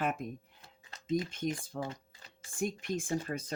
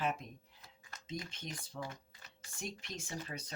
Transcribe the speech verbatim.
happy. Be peaceful. Seek peace and pursue.